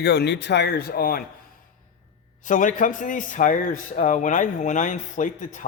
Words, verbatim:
You go, new tires on. So when it comes to these tires, uh, when I when I inflate the tire,